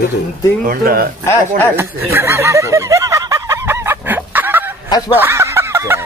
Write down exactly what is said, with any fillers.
penting tuh. Es, es. Es, Pak.